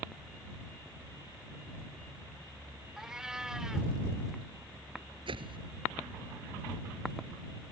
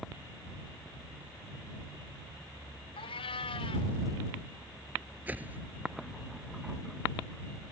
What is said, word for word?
(no speech)